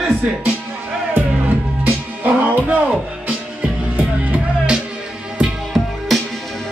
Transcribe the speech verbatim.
Listen. I don't know.